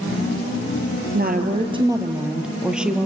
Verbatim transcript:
Not a word to Mother mind, or she won't